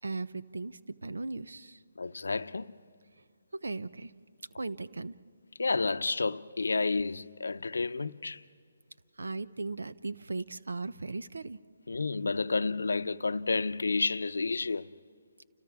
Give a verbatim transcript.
Everything's depend on use. Exactly. Okay, okay. Point taken. Yeah, let's talk A I is entertainment. I think that the fakes are very scary. Hmm, but the con- like the content creation is easier.